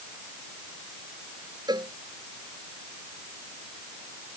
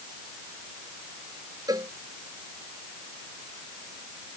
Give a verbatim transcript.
(no speech)